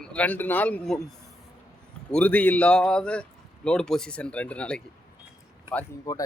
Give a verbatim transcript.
ரெண்டு நாள் உறுதி இல்லாத லோடு பொசிஷன் ரெண்டு நாளைக்கு பார்க்கிங் போட்டால்